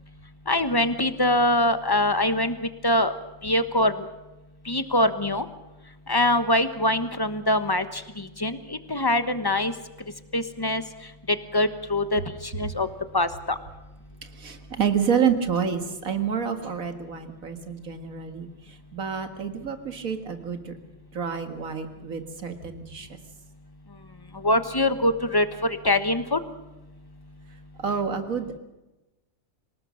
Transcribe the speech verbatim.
I went with the uh, I went with the Pierre Corn, P. Cornio, uh, white wine from the Marchi region. It had a nice crispness that cut through the richness of the pasta. Excellent choice. I'm more of a red wine person generally, but I do appreciate a good dr- dry white with certain dishes. Mm, what's your go-to red for Italian food? Oh, a good